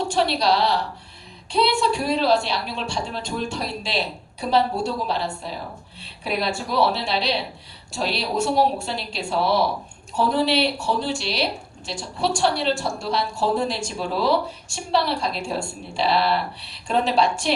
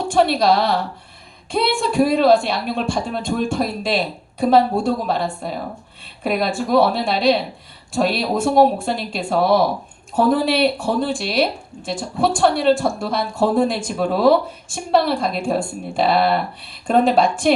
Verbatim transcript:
석천이가 계속 교회를 와서 양육을 받으면 좋을 터인데 그만 못 오고 말았어요. 그래가지고 어느 날은 저희 오승옥 목사님께서 건우네, 건우집, 이제 호천이를 전도한 건우네 집으로 신방을 가게 되었습니다. 그런데 마침